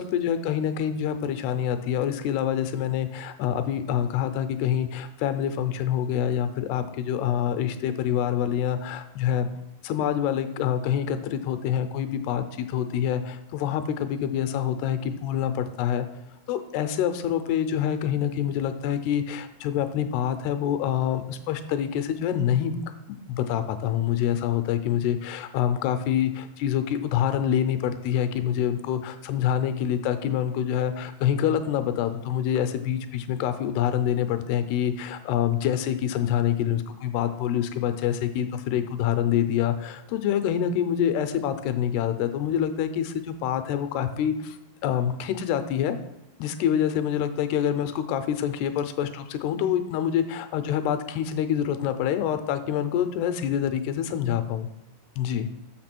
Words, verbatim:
पे जो है कहीं न कहीं जो है परेशानी आती है और इसके अलावा जैसे मैंने अ, अभी अ, कहा था कि कहीं फैमिली फंक्शन हो गया या फिर आपके जो अ, रिश्ते परिवार वाले या जो है समाज वाले क कहीं एकत्रित होते हैं, कोई भी बातचीत होती है, तो वहाँ पे कभी-कभी ऐसा होता है कि बोलना पड़ता है। तो ऐसे अवसरों पे जो है कहीं न कहीं मुझे लगता है कि जो मैं अपनी बात है वो अ, स्पष्ट तरीके से जो है नहीं क बता पाता हूँ। मुझे ऐसा होता है कि मुझे अ, काफ़ी चीज़ों की उदाहरण लेनी पड़ती है कि मुझे उनको समझाने के लिए ताकि मैं उनको जो है कहीं गलत ना बता दूँ। तो मुझे ऐसे बीच-बीच में काफ़ी उदाहरण देने पड़ते हैं कि अ, जैसे कि समझाने के लिए उसको कोई बात बोली उसके बाद जैसे कि तो फिर एक उदाहरण दे दिया। तो जो है कहीं न कहीं मुझे ऐसे बात करने की आदत है। तो मुझे लगता है कि इससे जो बात है वो काफ़ी अ, खिंच जाती है, जिसकी वजह से मुझे लगता है कि अगर मैं उसको काफ़ी संक्षेप और स्पष्ट रूप से कहूँ तो वो इतना मुझे अ, जो है बात खींचने की ज़रूरत ना पड़े और ताकि मैं उनको जो है सीधे तरीके से समझा पाऊँ। जी।